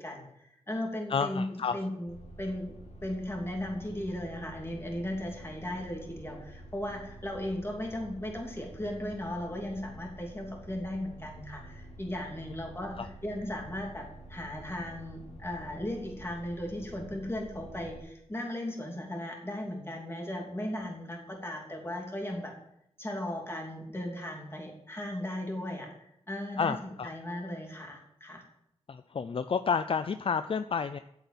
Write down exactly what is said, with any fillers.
กัน เออ เป็น เออ เป็น ครับ เป็น เป็น เป็นคำแนะนำที่ดีเลยอะค่ะ อันนี้ อันนี้น่าจะใช้ได้เลยทีเดียว เพราะว่าเราเองก็ไม่จ้อง ไม่ต้องเสียเพื่อนด้วยเนาะ เราก็ยังสามารถไปเที่ยวกับเพื่อนได้เหมือนกันค่ะ อีกอย่างหนึ่งเราก็ครับ ยังสามารถแบบหาทาง อ่า เลี่ยงอีกทางหนึ่ง โดยที่ชวนเพื่อน ๆ เขาไปนั่งเล่นสวนสาธารณะได้เหมือนกัน แม้จะไม่นานนักก็ตาม แต่ว่าก็ยังแบบชะลอการเดินทางไปห้างได้ด้วยอะ เออ อนา ่าสนใจครับ มากเลยค่ะ ค่ะ ครับผม แล้วก็การ การที่พาเพื่อนไปเนี่ย